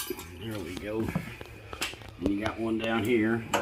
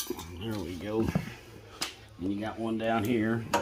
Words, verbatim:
There we go. And you got one down here.